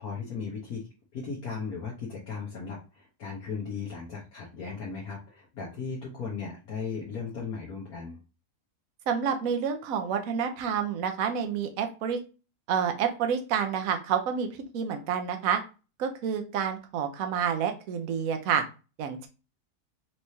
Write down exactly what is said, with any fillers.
พอที่จะมีวิธีพิธีกรรมหรือว่ากิจกรรมสำหรับการคืนดีหลังจากขัดแย้งกันไหมครับ? แบบที่ทุกคนเนี่ยได้เริ่มต้นใหม่ร่วมกัน สำหรับในเรื่องของวัฒนธรรมนะคะ ในมีแอฟริ เอ่อ แอฟริกันน่ะค่ะ เขาก็มีพิธีเหมือนกันนะคะ ก็คือการขอขมาและคืนดีอะค่ะ อย่าง ช